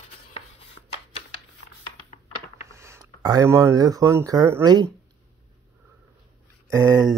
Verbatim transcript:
I'm on this one currently, and